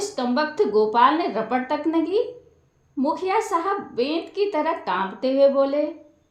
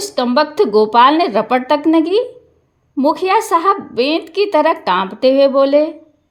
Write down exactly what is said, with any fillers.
तम वक्त गोपाल ने रपट तक न की। मुखिया साहब बेंत की तरह कांपते हुए बोले,